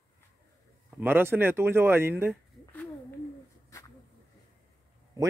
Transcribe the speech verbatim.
Marasene tugun che wanyinde.